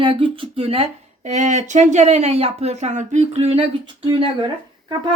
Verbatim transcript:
Küçüklüğüne, e, çencereyle yapıyorsanız büyüklüğüne, küçüklüğüne göre kapağı